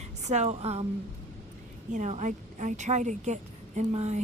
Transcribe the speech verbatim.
So, um, you know, I, I try to get in my